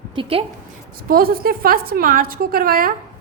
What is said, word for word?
ठीक है। सपोज उसने फर्स्ट मार्च को करवाया